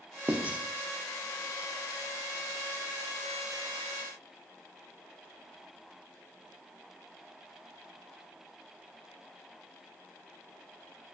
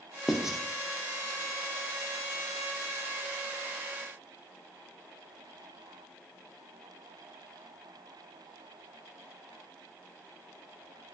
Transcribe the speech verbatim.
(no speech)